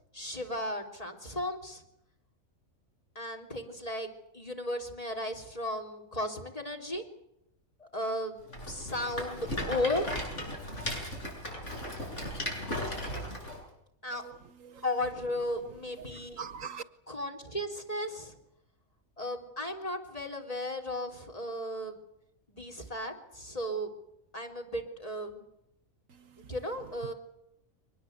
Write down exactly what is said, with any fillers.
Shiva transforms, and things like universe may arise from cosmic energy, uh, sound or, uh, or uh, maybe consciousness. Uh, I'm not well aware of uh, these facts, so I'm a bit, uh, you know, uh,